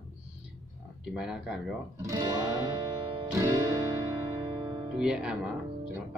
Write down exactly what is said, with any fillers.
D minor ကပြီးတော့one two twoရဲ့ M မှာကျွန်တော်